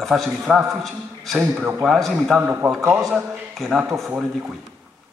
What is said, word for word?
da facili traffici, sempre o quasi, imitando qualcosa che è nato fuori di qui.